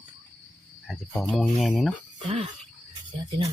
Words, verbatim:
อาจจะพอมูยังไงนี่เนาะจ้าเดี๋ยวสินะ